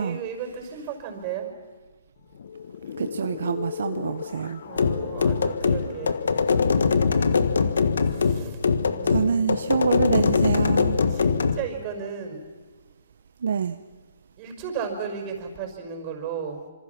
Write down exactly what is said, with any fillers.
이거, 이것도 신박한데요? 그쵸, 이거 한번 써보가 보세요. 어, 그렇게. 저는 쉬운 걸로 내주세요. 진짜 이거는 네. 일 초도 안 걸리게 답할 수 있는 걸로